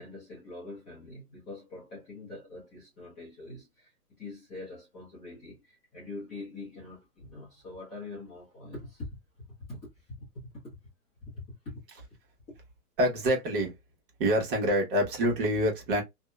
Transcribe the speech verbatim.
and as a global family because protecting the earth is not a choice, it is a responsibility, a duty we cannot ignore. So, what are your more points? Exactly. You are saying right. Absolutely. You explain.